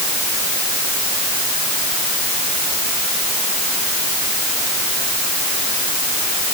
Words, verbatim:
(no speech)